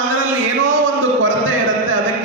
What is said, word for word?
ಅದರಲ್ಲಿ ಏನೋ ಒಂದು ಕೊರತೆ ಇರುತ್ತೆ, ಅದಕ್ಕೆ